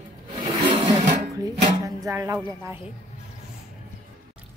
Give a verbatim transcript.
उखळी छान जाळ लावलेला आहे.